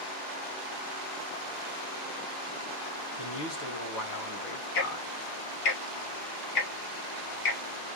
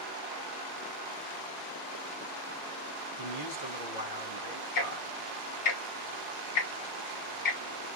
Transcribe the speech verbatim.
and used a little while and baked dry.